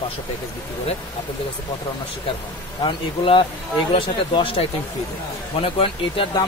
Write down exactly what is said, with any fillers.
পাঁচশো প্যাকেজ বিক্রি করে আপনাদের কাছে প্রতারণার শিকার হন। কারণ এগুলা এগুলোর সাথে দশটা আইটেম ফ্রি। মনে করেন এটার দাম